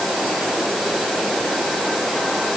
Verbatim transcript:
(no speech)